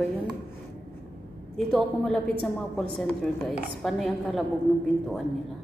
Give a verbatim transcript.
Ayun. Dito ako malapit sa mga call center guys. Panay ang kalabog ng pintuan nila.